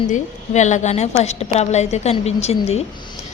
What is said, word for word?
వెళ్ళగానే ఫస్ట్ ప్రభలు అయితే కనిపించింది.